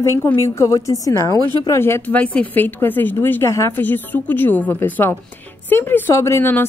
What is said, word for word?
Vem comigo que eu vou te ensinar. Hoje o projeto vai ser feito com essas duas garrafas de suco de uva, pessoal. Sempre sobra aí na nossa